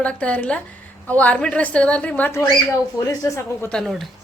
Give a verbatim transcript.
ಮಾಡಕ್ ತಯಾರಿಲ್ಲ. ಅವು ಆರ್ಮಿ ಡ್ರೆಸ್ ತೆಗ್ದಾನ್ರಿ, ಮತ್ತೆ ಹೊಳಗೆ ಅವು ಪೊಲೀಸ್ ಡ್ರೆಸ್ ಹಾಕೊಂಡ್ ಕೂತಾನ ನೋಡ್ರಿ.